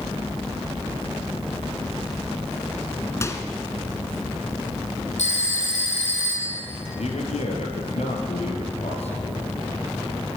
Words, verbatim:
Even here, not believe it possible.